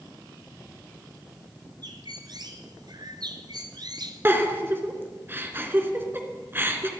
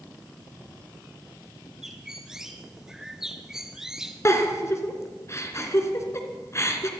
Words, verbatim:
(no speech)